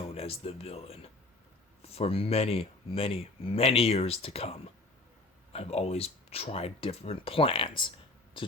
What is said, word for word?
known as the villain. For many, many, many years to come, I've always tried different plans to